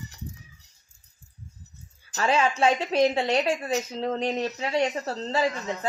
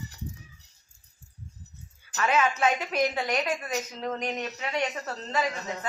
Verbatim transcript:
అరే అట్లా అయితే ఇంత లేట్ అవుతుంది. నువ్వు నేను ఎప్పుడైనా చేస్తే తొందర అవుతుంది తెలుసా.